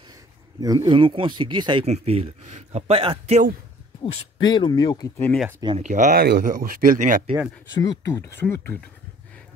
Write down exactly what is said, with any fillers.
Eu, eu não consegui sair com pelo. Rapaz, até o, os pelos meus que tremei as pernas aqui, ó, os pelos tremei a perna, sumiu tudo, sumiu tudo.